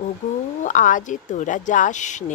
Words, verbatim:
ওগো আজ তোরা যাস নে।